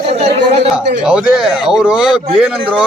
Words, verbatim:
ಹೌದೇ ಅವರು ಏನಂದ್ರು